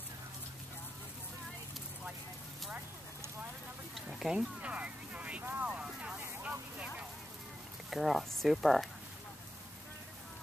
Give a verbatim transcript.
Okay. Good girl, super.